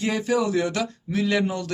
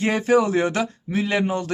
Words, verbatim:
G F oluyordu. Müller'in olduğu